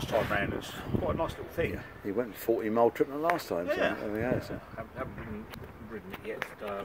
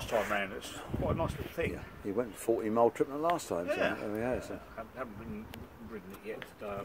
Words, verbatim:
Time round was quite a nice little thing. Yeah, he went forty mile trip the last time. Yeah, so there we go. So. I haven't, haven't ridden, ridden it yet. But, uh,